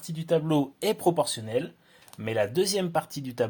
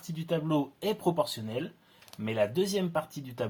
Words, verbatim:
La partie du tableau est proportionnelle, mais la deuxième partie du tableau